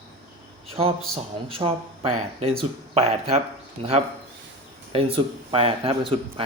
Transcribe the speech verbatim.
ชอบสองชอบแปดเลนสุดแปดครับนะครับเลนสุดแปดนะครับเลนสุดแปด